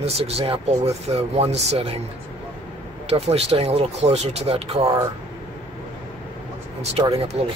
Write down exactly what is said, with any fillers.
This example with the one setting, definitely staying a little closer to that car and starting up a little